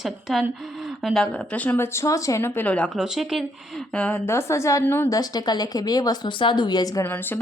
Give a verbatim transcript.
છઠ્ઠા પ્રશ્ન નંબર છ છે એનો પહેલો દાખલો છે કે દસ હજારનું દસ ટકા લેખે બે વર્ષનું સાદું વ્યાજ ગણવાનું છે।